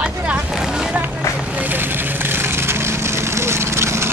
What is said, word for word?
Hadi rahat.